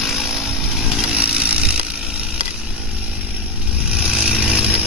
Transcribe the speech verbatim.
(no speech)